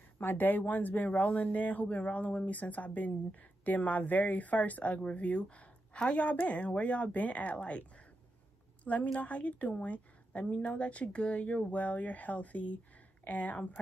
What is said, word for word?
My day one's been rolling in, who been rolling with me since I've been did my very first U G G review. How y'all been? Where y'all been at? Like, let me know how you're doing. Let me know that you're good, you're well, you're healthy, and I'm